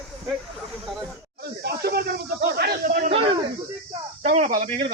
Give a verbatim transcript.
কেমন ভালো